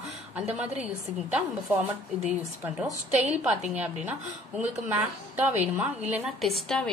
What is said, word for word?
அந்த மாதிரி யூஸிங் தான் நம்ம ஃபார்மட் இது யூஸ் பண்றோம். ஸ்டைல் பாத்தீங்க அப்படின்னா உங்களுக்கு மேட்டா வேணுமா இல்லைன்னா டெஸ்டா